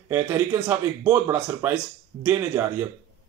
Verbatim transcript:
तहरीक इंसाफ एक बहुत बड़ा सरप्राइज देने जा रही है।